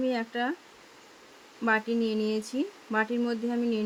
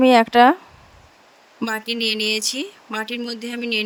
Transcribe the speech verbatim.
আমি একটা বাটি নিয়ে নিয়েছি, বাটির মধ্যে আমি নিয়ে